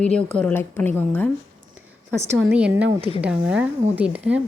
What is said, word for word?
வீடியோவுக்கு ஒரு லைக் பண்ணிக்கோங்க. ஃபஸ்ட்டு வந்து எண்ணெய் ஊற்றிக்கிட்டாங்க. ஊற்றிட்டு